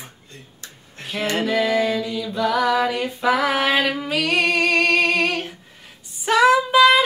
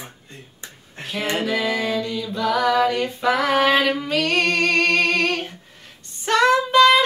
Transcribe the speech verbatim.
Can anybody find me? Somebody